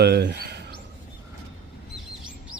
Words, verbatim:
Uh,